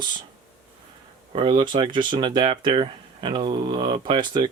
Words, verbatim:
where it looks like just an adapter and a, a plastic